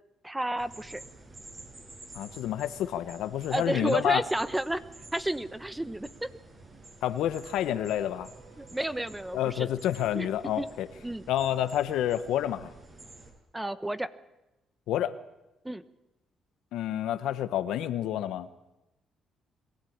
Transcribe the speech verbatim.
她不是。啊，这怎么还思考一下？她不是，她是女的吗？我突然想起来了，她是女的，她是女的。她不会是太监之类的吧？没有没有没有，呃，这是正常的女的。哦、OK， 嗯，然后呢，她是活着吗？呃，活着。活着。嗯。嗯，那她是搞文艺工作的吗？